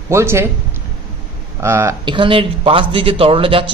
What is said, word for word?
বলছে এখানে পাশ দিয়ে যে তরলটা যাচ্ছে